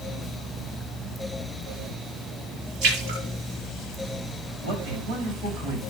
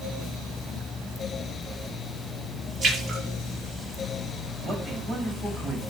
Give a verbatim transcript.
What a wonderful coincidence.